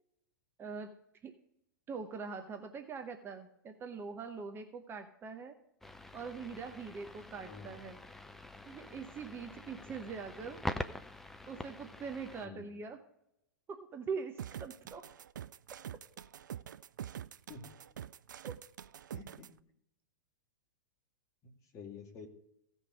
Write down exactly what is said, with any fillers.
अ, ठी- ठोक रहा था। पता है क्या कहता? कहता लोहा लोहे को काटता है और हीरा हीरे को काटता है। इसी बीच पीछे से आकर उसे कुत्ते ने काट हम्म। लिया। उपदेश खत्म। सही है, सही।